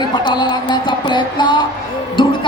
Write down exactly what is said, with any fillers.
पटाला लागण्याचा प्रयत्न